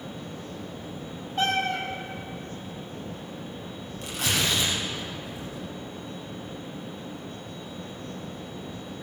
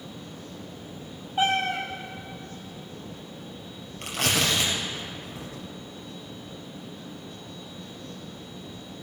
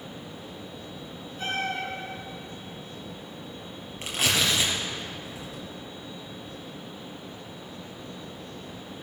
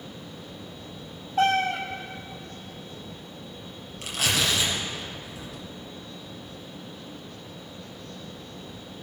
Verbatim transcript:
(no speech)